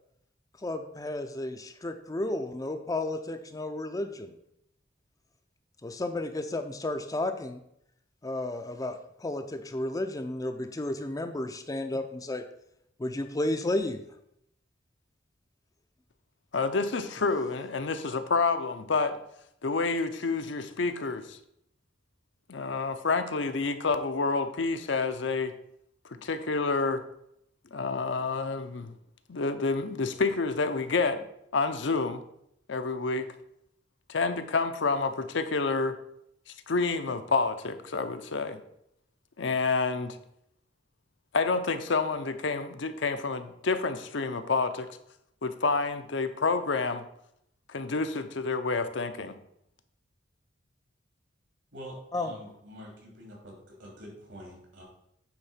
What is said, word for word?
club has a strict rule, no politics, no religion. So if somebody gets up and starts talking uh, about politics or religion, there'll be two or three members stand up and say, would you please leave? Uh, this is true, and, and this is a problem, but the way you choose your speakers, uh, frankly, the E-Club of World Peace has a particular, uh, the, the, the speakers that we get on Zoom every week tend to come from a particular stream of politics, I would say. And I don't think someone that came, came from a different stream of politics would find the program conducive to their way of thinking. Well, um, Mark, you bring up a, a good point. Uh,